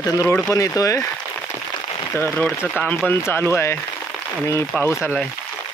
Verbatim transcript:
Road पण येतोय, तर रोडचं काम पण चालू आहे आणि पाऊस आलाय.